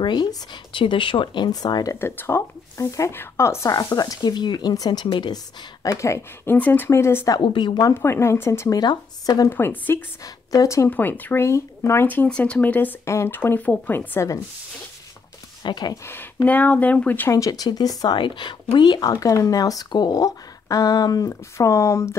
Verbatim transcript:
degrees to the short inside at the top. Okay, oh sorry, I forgot to give you in centimeters. Okay, in centimeters that will be one point nine centimeter, seven point six, thirteen point three, nineteen centimeters, and twenty-four point seven. Okay, now then we change it to this side. We are going to now score um, from the